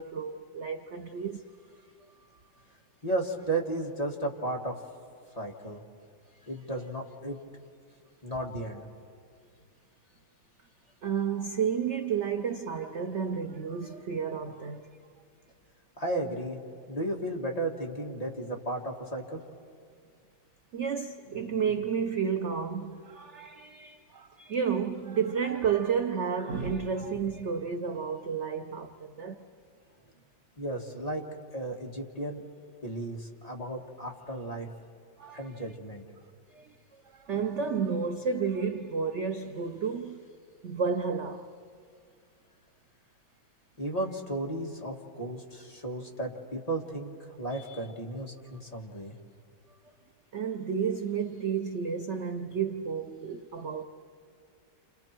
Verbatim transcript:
flow life countries. Yes, death is just a part of cycle. It does not it not the end. Uh, seeing it like a cycle can reduce fear of death. I agree. Do you feel better thinking death is a part of a cycle? Yes, it make me feel calm. You know, different cultures have interesting stories about life after death. Yes, like uh, Egyptian beliefs about afterlife and judgment. And the Norse believe warriors go to Valhalla. Even stories of ghosts shows that people think life continues in some way. And these myths teach lesson and give hope about